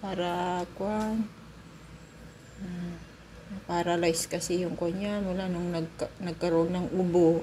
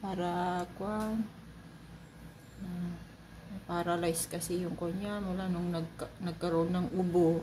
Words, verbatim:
para kuan uh, paralyze kasi yung kanya mula nung nagka, nagkaroon ng ubo.